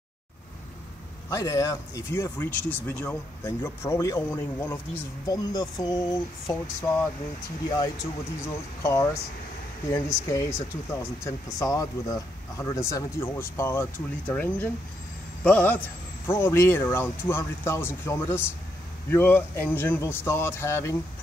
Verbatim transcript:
Hi there, if you have reached this video, then you're probably owning one of these wonderful Volkswagen T D I turbo diesel cars. Here in this case a two thousand ten Passat with a one hundred seventy horsepower two liter engine. But probably at around two hundred thousand kilometers, your engine will start having